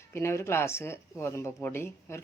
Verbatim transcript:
പിന്നെ ഒരു ഗ്ലാസ് ഗോതമ്പ് പൊടി, ഒരു